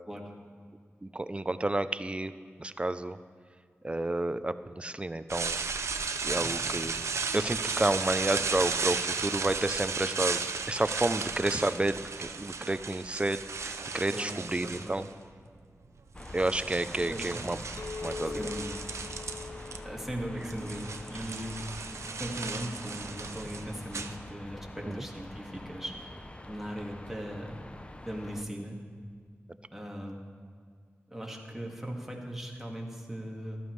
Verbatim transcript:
claro. enco encontraram aqui, nesse caso, eh, a penicilina. Então é algo que eu sinto que a humanidade para o para o futuro vai ter sempre esta esta fome de querer saber, de de querer conhecer, de querer descobrir. Então eu acho que é que é que é uma mais-valia. Ah, sem dúvida, sem dúvida. E continuando com a tua linha de pensamento de descobertas Uhum. científicas na área da, da medicina, ah, eu acho que foram feitas realmente